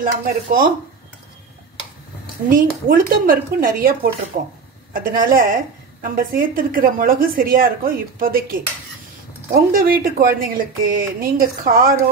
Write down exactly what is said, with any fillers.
இல்லாமல் இருக்கும். நீ உளுத்தம் பருப்பு நிறைய போட்டிருக்கோம், அதனால நம்ம சேர்த்துருக்கிற மிளகு சரியா இருக்கும் இப்போதைக்கு. உங்க வீட்டு குழந்தைங்களுக்கு நீங்க காரம்